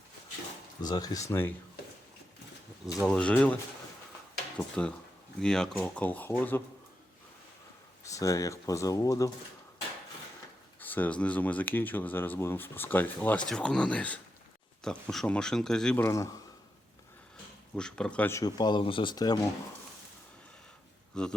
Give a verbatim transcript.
захисний заложили, тобто ніякого колхозу, все як по заводу. Все, знизу ми закінчили, зараз будемо спускати ластівку на низ. Так, ну що, машинка зібрана. Вже прокачую паливну систему.